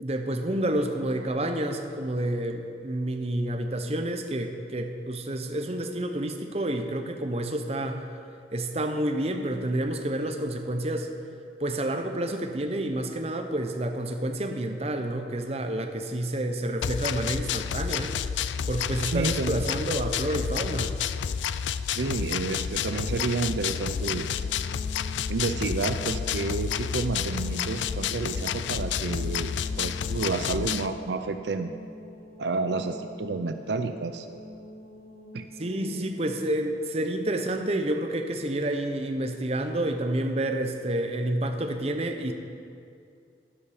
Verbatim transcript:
de pues bungalows, como de cabañas, como de mini habitaciones, que, que pues es, es un destino turístico y creo que como eso está, está muy bien, pero tendríamos que ver las consecuencias pues a largo plazo que tiene y más que nada pues la consecuencia ambiental, ¿no? Que es la, la que sí se, se refleja de manera instantánea, porque pues estás Sí, desplazando a flora y fauna. sí, este, también sería interesante investigar pues, qué tipo de mantenimiento se están realizando para que por ejemplo, las aguas no, no afecten a las estructuras metálicas. Sí, sí, pues eh, sería interesante y yo creo que hay que seguir ahí investigando y también ver este, el impacto que tiene y